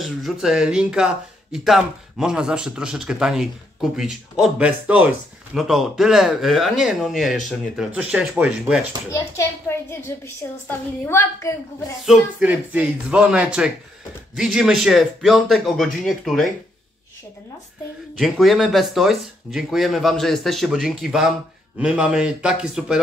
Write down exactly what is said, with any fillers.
wrzucę linka i tam można zawsze troszeczkę taniej kupić od Best Toys. No to tyle, a nie, no nie, jeszcze nie tyle. Coś chciałem powiedzieć, bo ja ci przydam. Ja chciałem powiedzieć, żebyście zostawili łapkę w górę, subskrypcję i dzwoneczek. Widzimy się w piątek o godzinie której? siedemnastej. Dziękujemy Best Toys, dziękujemy wam, że jesteście, bo dzięki wam my mamy taki super